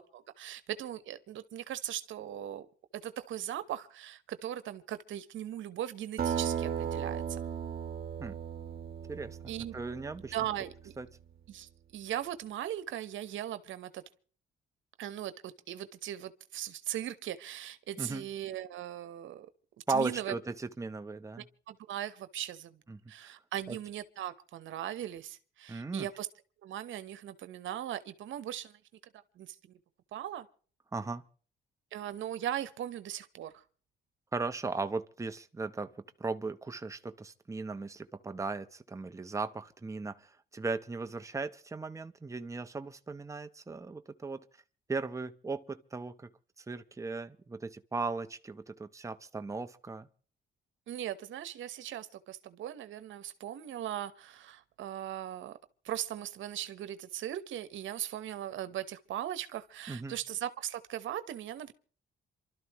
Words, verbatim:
много. Поэтому, э, ну, вот мне кажется, что это такой запах, который там как-то и к нему любовь генетически определяется. Хм, интересно. И Это необычный да, факт, и кстати. и и я вот маленькая, я ела прям этот, э, ну, вот вот и вот эти вот в в цирке Мгм. эти, э, Палочки тминовые вот эти тминовые, я да? не могла их вообще забыть. Мгм. Они Эт мне так понравились, и я М. постоянно маме о них напоминала, и, по-моему, больше она их никогда, в принципе, не покупала. Ага. А, но я их помню до сих пор. Хорошо, а вот если это вот пробы кушаешь что-то с тмином, если попадается там или запах тмина, тебя это не возвращает в те моменты? Не не особо вспоминается вот это вот первый опыт того, как в цирке, вот эти палочки, вот эта вот вся обстановка? Нет, ты знаешь, я сейчас только с тобой, наверное, вспомнила. А, просто мы с тобой начали говорить о цирке, и я вспомнила об этих палочках. То, Мгм. что запах сладкой ваты меня, напр